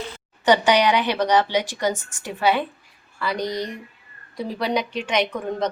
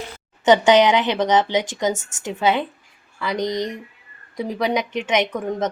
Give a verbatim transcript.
तर तयार आहे बघा आपलं चिकन सिक्स्टी फाय आणि तुम्ही पण नक्की ट्राय करून बघा.